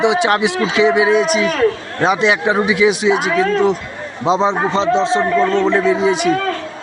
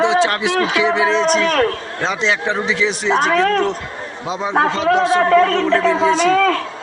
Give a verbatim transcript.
তো চা বিস্কুট খেয়ে বেরিয়েছি, রাতে একটা রুটি খেয়ে শুয়েছি, কিন্তু বাবার গুফার দর্শন করবো বলে বেরিয়েছি।